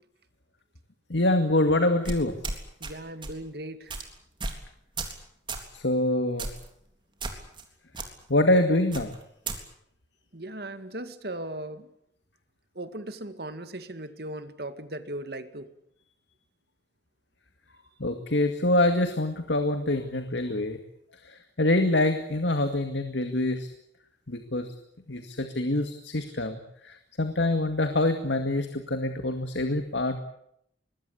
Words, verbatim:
Yeah, I'm good. What about you? Yeah, I'm doing great. So, what are you doing now? Yeah, I'm just uh, open to some conversation with you on the topic that you would like to. Okay, so I just want to talk on the Indian Railway. I really like, you know, how the Indian Railways, because it's such a huge system. Sometimes I wonder how it manages to connect almost every part